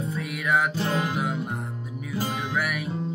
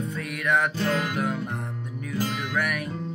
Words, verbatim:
feet, I told them I'm the new Lorraine.